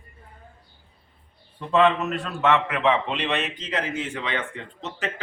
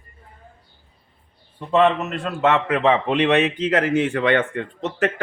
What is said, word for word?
Super condition, বাপ রে বাপ। অলি ভাই কি গাড়ি নিয়েছে ভাই আজকে, প্রত্যেকটা